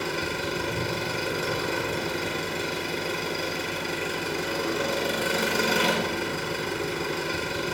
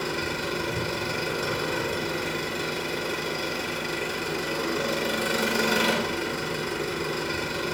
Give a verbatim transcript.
(no speech)